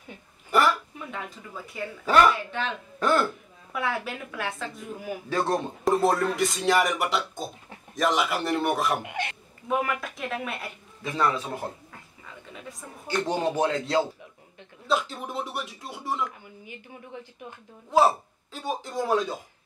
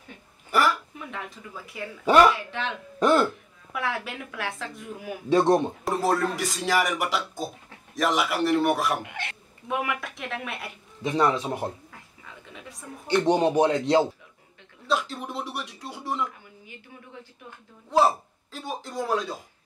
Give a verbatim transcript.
ah man daal tudduma kenn ay daal place benn place chaque jour moom déggoo ma moo lim gis si ñaareel ba takk ko yàlla xam na ni moo ko xam boo ma takkee danga may aj def naa la sama xol maa la gën a def sama xol Ibou ma booleeg yow ndax Ibou duma dugal ci tuuxi doona amoon ñii duma dugal ci tuuxi doona waaw Ibou Ibou ma la jox